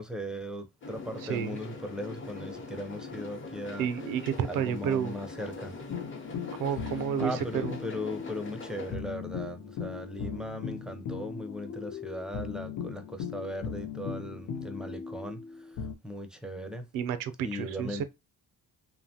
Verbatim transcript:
no sé, otra parte sí. del mundo súper lejos cuando ni siquiera hemos ido aquí a... ¿Y, y qué te pareció Perú? Más cerca. ¿Cómo, cómo lo ah, viste pero, Perú? Pero, pero muy chévere, la verdad. O sea, Lima me encantó, muy bonita la ciudad, la, la Costa Verde y todo el, el malecón, muy chévere. ¿Y Machu Picchu? Y obviamente...